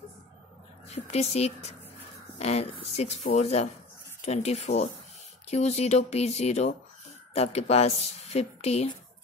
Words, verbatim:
fifty-six and six fours are twenty-four. Q zero P zero तो आपके पास fifty